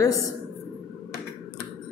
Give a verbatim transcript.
this